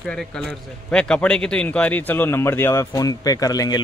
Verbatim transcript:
प्यारे कलर्स है। भाई कपड़े की तो इंक्वायरी चलो नंबर दिया हुआ है, फोन पे कर लेंगे।